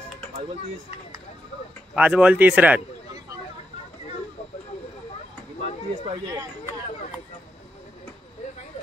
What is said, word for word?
पाच बॉल तीस रन.